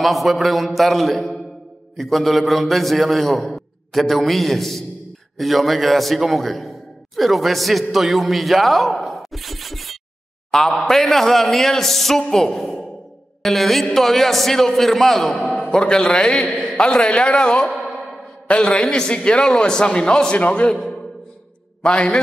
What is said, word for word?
Más fue preguntarle, y cuando le pregunté enseguida me dijo, que te humilles. Y yo me quedé así como que, pero ve si estoy humillado. Apenas Daniel supo, el edicto había sido firmado, porque el rey, al rey le agradó, el rey ni siquiera lo examinó, sino que, imagínense,